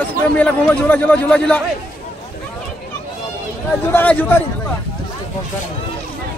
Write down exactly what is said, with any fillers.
मेला घूमो झूला झूला झूला झूला जूता जूता